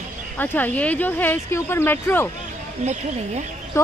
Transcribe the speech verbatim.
अच्छा, ये जो है इसके ऊपर मेट्रो मेट्रो नहीं है।